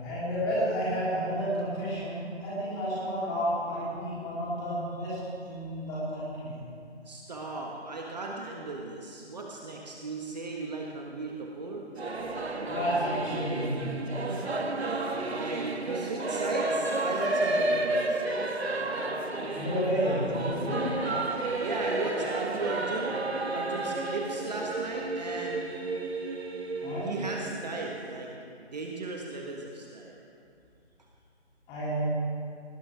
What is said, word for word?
And uh, well, I have another confession. I think Rajkumar Rao might be one of the best in the country. Stop. I can't handle this. What's next? You'll say you like Ranbir Kapoor? Yeah, actually, Switch sides? I thought something in a way. Yeah, I watched Arjun Arjun, Arjun's clips last night and he Huh? has style, like dangerous levels of style. I know.